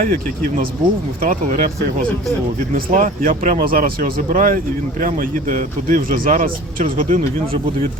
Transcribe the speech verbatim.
Який в нас був, ми втратили, репка його віднесла. Я прямо зараз його забираю і він прямо їде туди вже зараз. Через годину він вже буде відправлений.